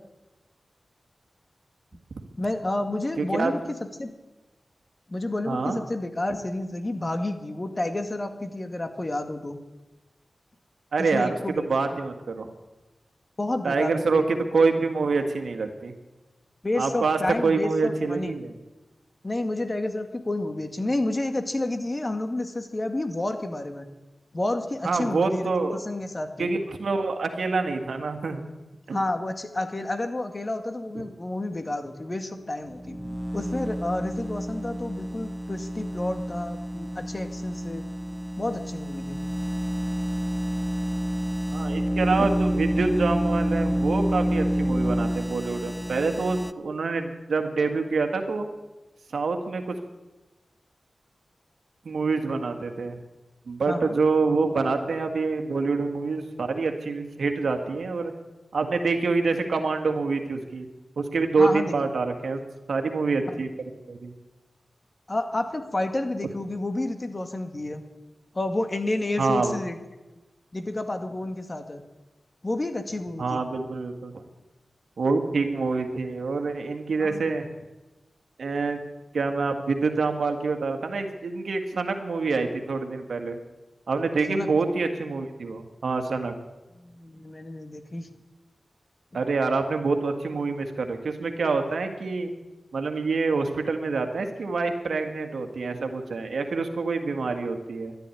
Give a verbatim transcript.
मैं अ, मुझे क्योंकि यार, बॉलीवुड की सबसे मुझे बॉलीवुड की सबसे हाँ, बेकार सीरीज लगी बागी की, वो टाइगर श्रॉफ की थी, अगर आपको याद हो तो। अरे जिसमें यार एक उसकी तो तो बात ही मत करो। बहुत बेकार टाइगर मूवी श्रॉफ की तो थी। कोई भी मूवी अच्छी नहीं लगती। वेस्ट आपको ऑफ आज तक टाइम, कोई मूवी वेस्ट ऑफ अच्छी मनी। लगी है? नहीं, मुझे टाइगर श्रॉफ की कोई मूवी अच्छी नहीं, मुझे एक अच्छी लगी थी, हम लोग ने डिस्कस किया अभी, वॉर के बारे में। वॉर उसकी हाँ अच्छी वो मूवी थी, तो, ऋतिक रोशन के साथ थी। क्योंकि उसमें वो अकेला नहीं था ना। हाँ वो अच्छी, अकेला, अगर वो अकेला होता तो वो भी वो मूवी बेकार होती, वेस्ट ऑफ टाइम होती। उसमें अ, ऋतिक रोशन था तो बिल्कुल ट्विस्टी प्लॉट था, अच्छे एक्शन से, बहुत अच्छी मूवी थी। हाँ, इसके अलावा जो विद्युत जामवाल है वो काफी अच्छी मूवी बनाते हैं बॉलीवुड में। पहले तो वो- उन्होंने जब डेब्यू किया था तो साउथ में कुछ मूवीज बनाते थे, हाँ बट जो हाँ। वो बनाते हैं अभी बॉलीवुड मूवीज सारी अच्छी हिट जाती हैं। और आपने देखी होगी जैसे कमांडो मूवी थी उसकी, उसके भी दो हाँ हाँ तीन देखिए। पार्ट आ रखे हैं, सारी मूवी अच्छी है। आ, आपने फाइटर भी देखी होगी, वो भी ऋतिक रोशन की है, और वो इंडियन एयरफोर्स से हाँ related, दीपिका पादुकोण के साथ है। वो भी एक अच्छी मूवी थी। हाँ बिल्कुल बिल्कुल, वो ठीक मूवी थी। और इनकी जैसे अ, क्या मैं आप विद्युत जामवाल की बता रहा था ना, इस- इनकी एक सनक मूवी आई थी थोड़े दिन पहले, आपने देखी? सनक, बहुत ही अच्छी मूवी थी वो। हाँ सनक। मैंने नहीं देखी। अरे यार आपने बहुत अच्छी मूवी मिस कर रखी है। उसमें क्या होता है कि मतलब ये हॉस्पिटल में जाता है, इसकी वाइफ प्रेग्नेंट होती है ऐसा कुछ है, या फिर उसको कोई बीमारी होती है।